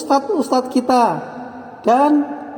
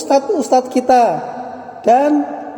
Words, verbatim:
ustadz-ustadz kita dan